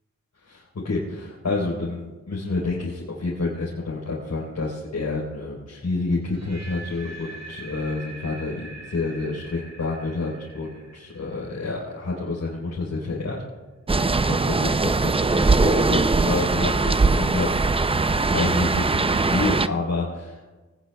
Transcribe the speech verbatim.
Okay, also dann müssen wir, denke ich, auf jeden Fall erst mal damit anfangen, dass er 'ne schwierige Kindheit hatte und, äh, sein Vater ihn sehr, sehr streng behandelt hat und, äh, er hat aber seine Mutter sehr verehrt. Und, ähm, ja, sie war ihm treu, aber